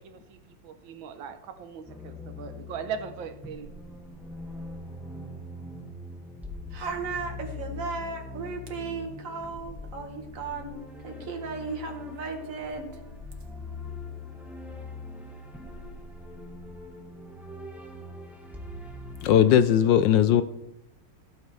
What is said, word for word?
Give a few people a few more, like a couple more seconds to vote. We've got eleven votes in. Hannah, if you're there, Ruby, Cole, oh he's gone. Tequila, you haven't voted. Oh, Des is voting as well.